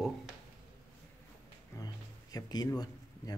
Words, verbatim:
Ủa. À, khép kín luôn.